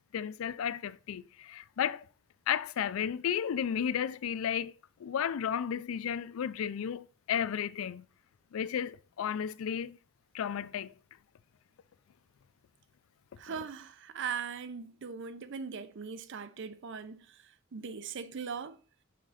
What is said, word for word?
themselves at fifty. But at seventeen, they made us feel like one wrong decision would renew everything, which is honestly traumatic. And don't even get me started on basic law.